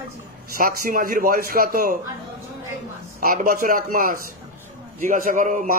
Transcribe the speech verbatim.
সাক্ষী মাঝির বয়স কত? আট বছর এক মাস। জিজ্ঞাসা করো।